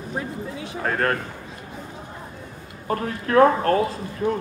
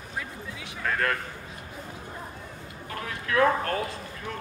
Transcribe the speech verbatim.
How you doing? How did you go? Awesome, cool.